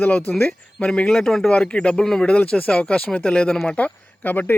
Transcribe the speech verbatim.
విడుదల అవుతుంది. మరి మిగిలినటువంటి వారికి డబ్బులను విడుదల చేసే అవకాశం అయితే లేదనమాట. కాబట్టి